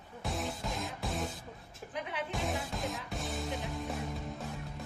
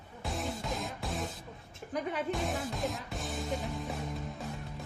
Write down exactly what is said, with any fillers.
ไม่เป็นไรที่ไม่เป็นไรเสร็จแล้วเสร็จแล้ว